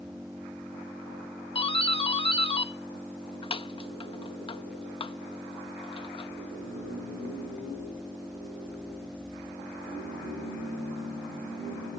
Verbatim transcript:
(no speech)